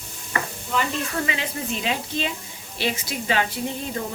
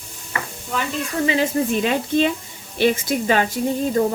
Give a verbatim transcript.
one teaspoon मैंने इसमें जीरा ऐड किया है, एक स्टिक दालचीनी की, दो